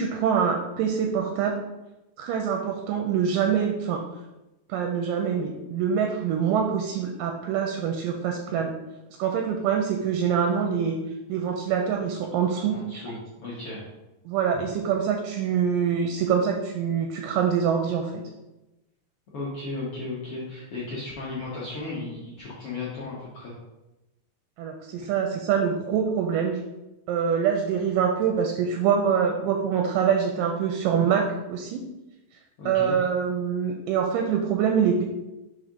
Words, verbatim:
Tu prends un P C portable, très important, ne jamais, enfin, pas ne jamais, mais le mettre le moins possible à plat sur une surface plane. Parce qu'en fait, le problème, c'est que généralement, les les ventilateurs, ils sont en dessous. En dessous, OK. Voilà et c'est comme ça que tu c'est comme ça que tu tu crames des ordis, en fait. OK, OK, OK et question alimentation, il il dure combien de temps à peu près? Alors c'est ça c'est ça le gros problème. Heu, là, je dérive un peu parce que tu vois, moi moi pour mon travail, j'étais un peu sur Mac aussi. OK. Hem et en fait, le problème, il est